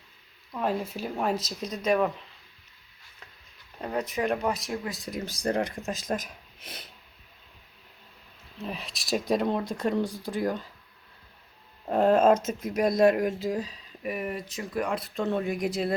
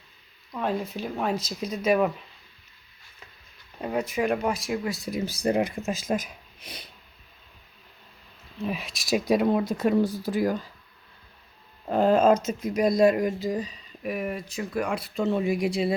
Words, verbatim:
Aynı film aynı şekilde devam. Evet, şöyle bahçeyi göstereyim sizlere arkadaşlar. Çiçeklerim orada kırmızı duruyor. Artık biberler öldü. Çünkü artık ton oluyor geceler.